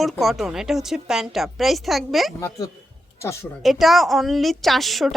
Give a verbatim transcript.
Cotton, এটা হচ্ছে প্যান্টটা, প্রাইস থাকবে মাত্র চারশো টাকা। এটা অনলি চারশো টাকা।